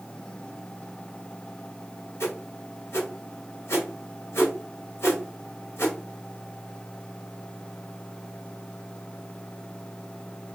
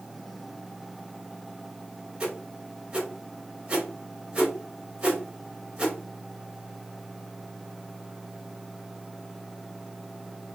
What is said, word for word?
(no speech)